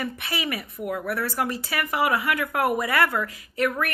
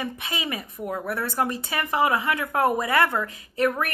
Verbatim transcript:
in payment for it, whether it's going to be tenfold, a hundredfold, whatever, it re